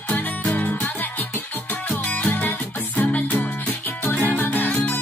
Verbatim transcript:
(no speech)